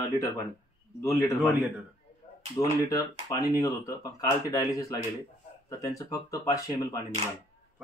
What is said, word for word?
Litre पाणी दोन litre दोन लिटर दोन लिटर पाणी निघत होतं, पण काल ते डायलिसिसला गेले तर त्यांचं फक्त पाचशे एम एल पाणी निघालं.